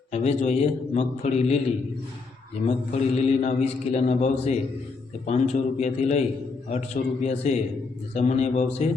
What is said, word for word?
હવે જોઈએ મગફળી લીલી। જે મગફળી લીલીના વીસ કિલોના ભાવ છે તે પાંચસો રૂપિયાથી લઈ આઠસો રૂપિયા છે, જે સામાન્ય ભાવ છે।